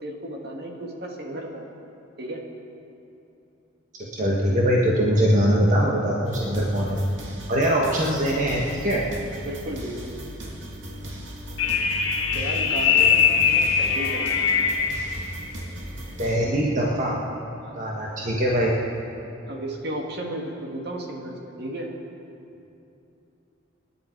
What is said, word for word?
तेरे को बताना है कि उसका सिंगर कौन है। ठीक है। तो चल ठीक है भाई, तो तू मुझे गाना बता, मैं बताता हूँ सिंगर कौन है। और यार ऑप्शंस देने हैं, ठीक है। बिल्कुल बिल्कुल। तो यार गाने का नाम है पहली दफा। पहली दफा गाना, ठीक है भाई। अब इसके ऑप्शन मैं तेरे को देता हूँ सिंगर्स के, ठीक है।